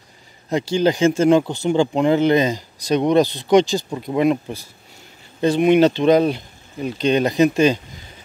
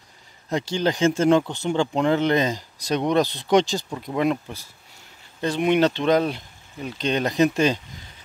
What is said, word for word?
Aquí la gente no acostumbra a ponerle seguro a sus coches porque bueno, pues es muy natural el que la gente